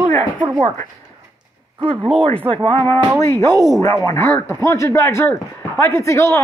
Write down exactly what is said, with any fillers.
Look at that footwork. Good Lord, he's like Muhammad Ali. Oh, that one hurt. The punching bags hurt. I can see, hold on.